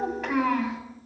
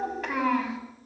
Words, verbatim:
Papa